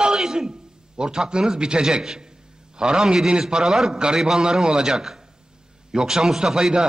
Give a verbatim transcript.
alıyorsun? Ortaklığınız bitecek. Haram yediğiniz paralar garibanların olacak. Yoksa Mustafa'yı da